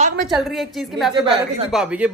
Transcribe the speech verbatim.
में चल रही है एक चीज की, मैं आपके बालों के साथ भाभी के